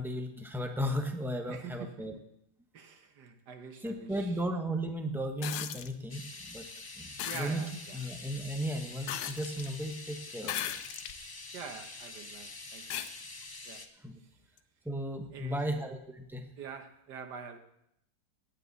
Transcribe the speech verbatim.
They will have a dog or have a, have a pet. I wish, I See, pet wish. don't only mean dog and keep anything, but Yeah, when yeah, yeah. yeah, any, any animal, just remember you take care of it. Yeah, yeah, I will, man. Thank you. Yeah. So bye, Anyway, have a great day. yeah, yeah, bye.